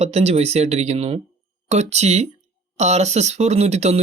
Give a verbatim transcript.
നാൽപ്പത്തഞ്ച് പൈസയായിട്ടിരിക്കുന്നു. Kochi R S S four നൂറ്റി തൊണ്ണൂറ്റി